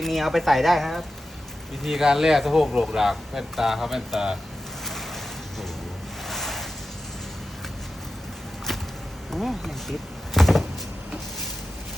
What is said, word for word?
มีเอาไปใส่ได้นะครับวิธีการแล่สะโพกโหลกดากแว่นตาครับแว่นตาโอ้โหยังติด